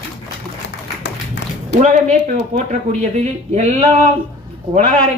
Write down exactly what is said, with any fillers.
உலகமே போற்றக்கூடியது. எல்லாம் உலக